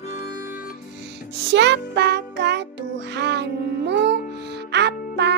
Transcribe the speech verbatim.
Siapakah Tuhanmu? Apa